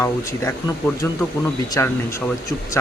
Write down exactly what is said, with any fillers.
উচিত। এখনো পর্যন্ত কোনো বিচার নেই, সবাই চুপচাপ।